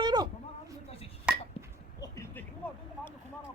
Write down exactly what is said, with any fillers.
이놈.